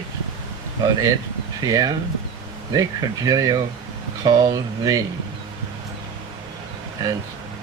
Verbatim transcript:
About eight p m Vic Virgilio called me and